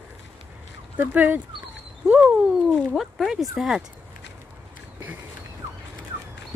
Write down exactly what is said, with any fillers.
The bird. Woo! What bird is that?